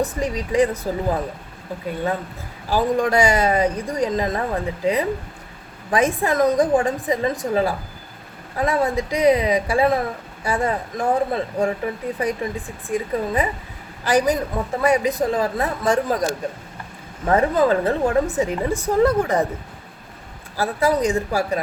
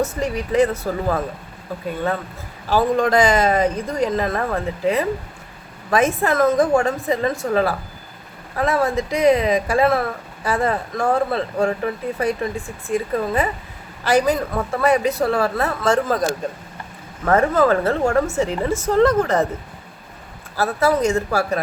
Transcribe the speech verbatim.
Mostly வீட்டில் இதை சொல்லுவாங்க. ஓகேங்களா? அவங்களோட இது என்னென்னா வந்துட்டு வயசானவங்க உடம்பு சரியில்லைன்னு சொல்லலாம். ஆனால் வந்துட்டு கல்யாணம் அதான் நார்மல் ஒரு டுவெண்ட்டி ஃபைவ் டுவெண்ட்டி சிக்ஸ் இருக்கவங்க, ஐ மீன் மொத்தமாக எப்படி சொல்ல வரனா மருமகள்கள் மருமகள்கள் உடம்பு சரியில்லைன்னு சொல்லக்கூடாது. அதைத்தான் அவங்க எதிர்பார்க்குறாங்க.